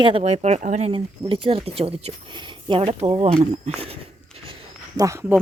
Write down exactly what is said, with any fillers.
അത് പോയപ്പോൾ അവൻ എന്നെ വിളിച്ചു നിർത്തി ചോദിച്ചു എവിടെ പോവുകയാണെന്ന്. ദാ